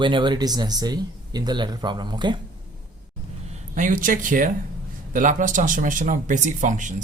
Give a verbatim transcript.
whenever it is necessary in the latter problem. Okay, now you check here the Laplace transformation of basic functions.